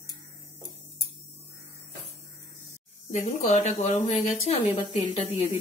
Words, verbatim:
দেখুন কড়াটা গরম হয়ে গেছে, আমি এবার তেলটা দিয়ে দিই।